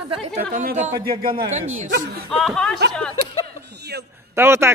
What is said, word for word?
Это надо по диагонали. Конечно. Ага, сейчас. Да вот так.